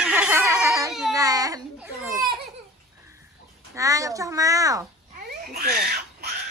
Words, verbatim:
chị Nàn. Này, ngập cho mau.